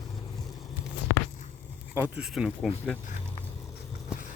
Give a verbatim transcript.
At üstüne komple.